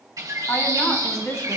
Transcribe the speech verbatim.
I am not ambitious.